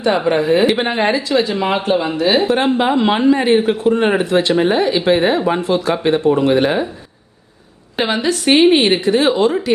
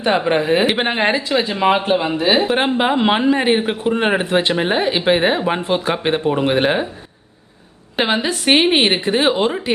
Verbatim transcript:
பிறகு இப்ப நாங்க அரைச்சு வச்ச மாவுல வந்து பிரம்பா மண் மாதிரி இருக்க குறுநல் எடுத்து வச்சோம்ல, இப்ப இதை ஒன் ஃபோர்த் கப் இதை போடுங்க. இதுல வந்து சீனி இருக்குது, ஒரு